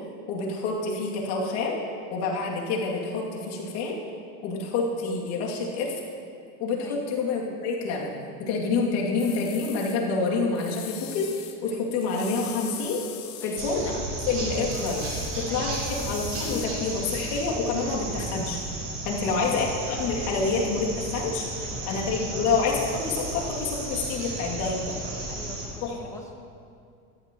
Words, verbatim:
وبتحطي فيه كاكاو خام، وبعد كده بتحطي فيه شوفان، وبتحطي رشه قرفه، وبتحطي ربع كوبايه لبن، وتعجنيهم تعجنيهم تعجنيهم، بعد كده تدوريهم على شكل كوكيز وتحطيهم على مية وخمسين في الفرن في الاير فراير، تطلعي كده على طول وتاكليها صحيه وكمان ما بتتخنش. فانت لو عايزه اكل من الحلويات وما بتتخنش انا هديك، ولو عايزه تحطي سكر حطي سكر ستيفيا بتاع الدايت ده.